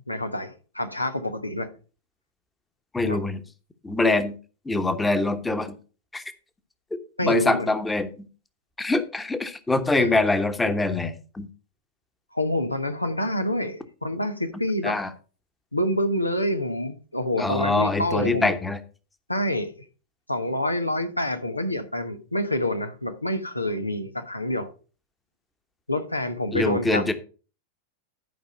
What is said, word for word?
ไม่เข้าใจทำช้ากว่าปกติด้วยไม่รู้เลยแบรนด์อยู่กับแบรนด์รถด้วยปะบริษัทนำแบรนด์รถตัวเองแบรนด์อะไรรถแฟนแบรนด์อะไรของผมตอนนั้น Honda ด้วย Honda City ด้าบึ้มบึ้มเลยผมโอ้โหอ๋อไอตัวที่แต่งไงใช่สองร้อยร้อยแปดผมก็เหยียบไปไม่เคยโดนนะแบบไม่เคยมีสักครั้งเดียวรถแฟนผมเร็วเกินจุด